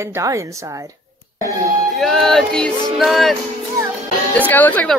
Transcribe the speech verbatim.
and die inside. Yeah, he's not. This guy looks like the